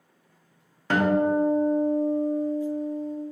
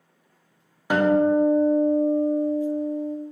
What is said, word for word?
(no speech)